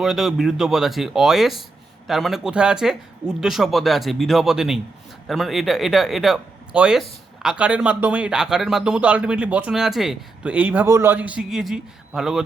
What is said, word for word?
করে দেবো বিরুদ্ধ পদ আছে অয়েস, তার মানে কোথায় আছে উদ্দেশ্য পদে আছে, বিধেয় পদে নেই। তার মানে এটা এটা এটা অয়েস আকারের মাধ্যমে, এটা আকারের মাধ্যমে তো আলটিমেটলি বচনে আছে। তো এইভাবেও লজিক শিখিয়েছি ভালো করে।